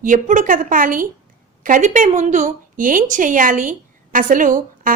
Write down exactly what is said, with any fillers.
ఎప్పుడు కదపాలి, కదిపే ముందు ఏం చెయ్యాలి, అసలు ఆ